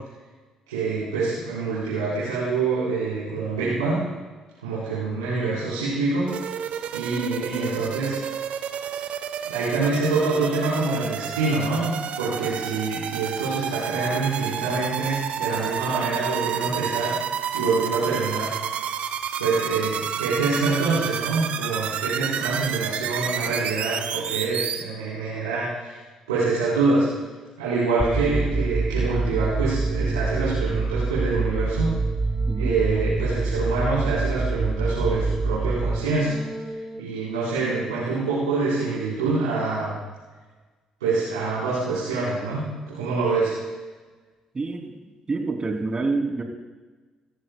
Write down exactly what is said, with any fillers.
que pues en Multivac es algo eh, como un Big Bang, como que un universo cíclico, y, y entonces ahí también se toca otro tema como el destino, ¿no? Porque si, si esto se está creando infinitamente de la misma manera, volviendo a empezar y volviendo a terminar, pues eh, ¿qué es esto entonces, no? Como, ¿qué es esto? ¿Una simulación, una realidad? ¿O qué es? Me, me genera pues esas dudas. Al igual que, que, que Multivac pues se hace las preguntas pues, del universo, eh, pues el ser humano se hace las preguntas sobre su propia conciencia. Y no sé, le encuentro un poco de similitud a, pues, a ambas cuestiones, ¿no? ¿Tú cómo lo ves? Sí, sí, porque al final yo